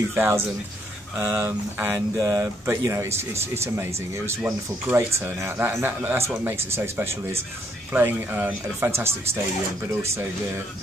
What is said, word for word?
two thousand. Um, and uh, but you know it's, it's it's amazing. It was wonderful, great turnout. That and that, that's what makes it so special, is playing um, at a fantastic stadium, but also the